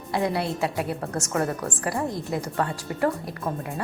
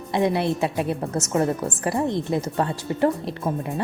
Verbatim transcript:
ಅದನ್ನು ಈ ತಟ್ಟೆಗೆ ಬಗ್ಗಿಸ್ಕೊಳ್ಳೋದಕ್ಕೋಸ್ಕರ ಈಗಲೇ ತುಪ್ಪ ಹಚ್ಚಿಬಿಟ್ಟು ಇಟ್ಕೊಂಡ್ಬಿಡೋಣ.